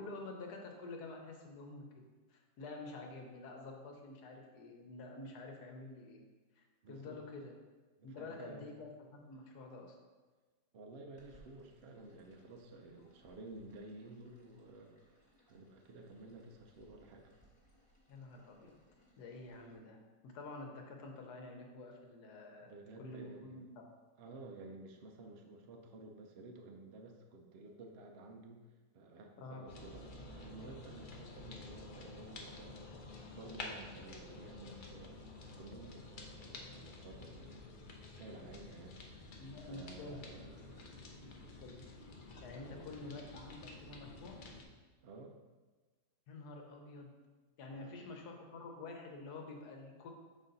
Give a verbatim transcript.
كل ما الدكاتره كل جامعه تحس ان هم كده. لا مش عاجبني، لا ظبط لي مش عارف ايه، لا مش عارف اعمل لي ايه. يفضلوا بالظبط. كده. انت بالك قد ايه فانت كده في المشروع ده اصلا؟ والله بقى لي شهور فعلا، يعني خلاص الشهرين الجايين دول و- هنبقى كده كملنا تسع شهور ولا حاجة. يا نهار ابيض. ده ايه يا عم ده؟ طبعا الدكاتره مطلعين عينيكوا بقى في ال- بجد كل المفروض يعني. بتاع. اه يعني مش مثلا مش مشروع التخرج بس، يا ريته كان ده بس، كنت يفضل قاعد عنده آه، هات اه خلصه بقى. المرتب مش اكتر من المرتبين، برضه بيديها لك آه، فلوس وفي نفس الوقت مضطر شايل على عينك يعني. ف انا فاهم. الحته دي. يعني انت كل ماده عندك فيها مشروع؟ اه يا نهار ابيض. يعني مفيش مشروع تخرج واحد اللي هو بيبقى الكل